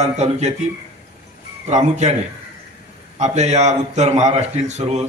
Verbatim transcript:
तालुक्यातील प्रामुख्याने आपल्या या उत्तर महाराष्ट्रातील सर्व